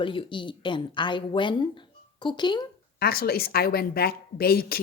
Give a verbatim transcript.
W E N. I went cooking. Actually, it's I went back baking.